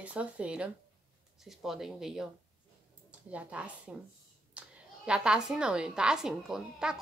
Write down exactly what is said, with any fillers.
Terça-feira, vocês podem ver, ó. Já tá assim. Já tá assim não, gente. Tá assim. Quando tá